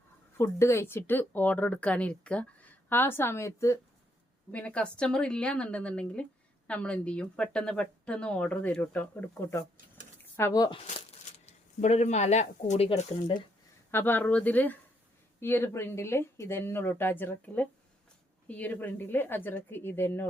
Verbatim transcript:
Food കഴിച്ചിട്ട് order എടുക്കാനിരിക്കുക. ആ സമയത്ത് പിന്നെ കസ്റ്റമർ ഇല്ല എന്നുണ്ടെന്നുണ്ടെങ്കിൽ നമ്മൾ എന്ത് ചെയ്യും, പെട്ടെന്ന് പെട്ടെന്ന് ഓർഡർ തരും കേട്ടോ, എടുക്കും കേട്ടോ. അപ്പോൾ ഇവിടെ ഒരു മല കൂടി കിടക്കുന്നുണ്ട്. അപ്പോൾ അറുപതിൽ ഈ ഒരു പ്രിൻറ്റിൽ ഇതന്നെ ഉള്ളൂ കേട്ടോ. അജ്രക്കിൽ ഈ ഒരു പ്രിൻറ്റിൽ അജ്രക്ക് ഇതന്നെ